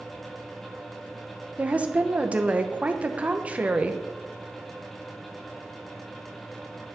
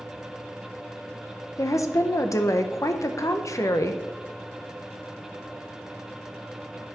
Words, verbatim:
There has been no delay, quite the contrary.